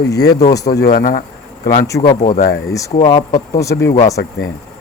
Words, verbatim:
ये दोस्तों जो है ना कलांचू का पौधा है, इसको आप पत्तों से भी उगा सकते हैं।